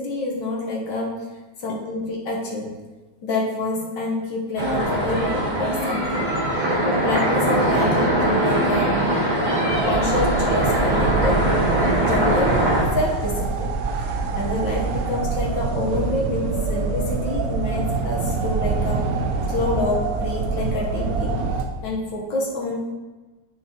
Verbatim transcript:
Legacy is not like a something we achieve that once and keep like a forever, but something we practice our life through like a conscious choice and like a gentle self-discipline. And the life becomes like a overwhelming simplicity reminds us to like a slow down, breathe like a deeply, and focus on